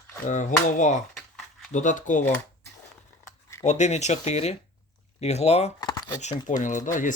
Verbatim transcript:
голова додаткова один і чотири, ігла, в общем, поняли, да? Є